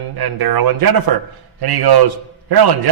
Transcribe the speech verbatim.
and Daryl and Jennifer. And he goes, Daryl and Jennifer.